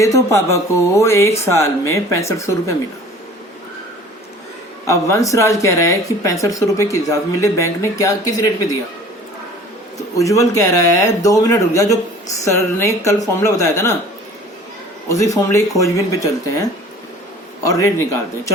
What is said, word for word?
तो पापा को एक साल में पैंसठ सौ रुपये मिला। अब वंशराज कह रहा है कि पैंसठ सौ रुपये किस हिसाब से मिले, बैंक ने क्या किस रेट पे दिया। तो उज्जवल कह रहा है दो मिनट रुक जा, जो सर ने कल फॉर्मूला बताया था ना, उसी फॉर्मूले की खोजबीन पे चलते हैं और रेट निकालते हैं।